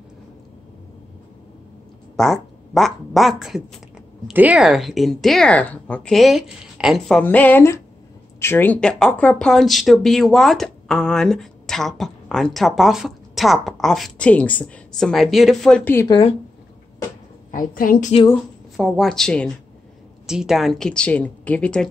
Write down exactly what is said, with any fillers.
back, back, back, there, in there, okay? And for men, drink the okra punch to be what? On top, on top of, top of things. So my beautiful people, I thank you for watching D-Dawn Kitchen. Give it a